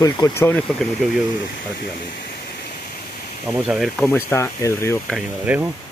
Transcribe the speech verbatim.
El colchón es porque no llovió duro prácticamente. Vamos a ver cómo está el río Caño del Alejo.